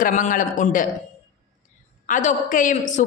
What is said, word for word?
ക്രമങ്ങളും ഉണ്ട്. അതൊക്കെയും